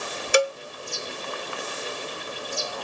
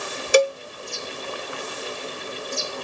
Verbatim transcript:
(no speech)